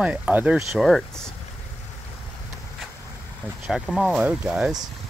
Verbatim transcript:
My other shorts. Like, check them all out, guys.